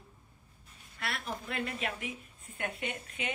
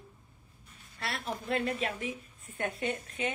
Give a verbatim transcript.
Hein? On pourrait le mettre, regardez, si ça fait très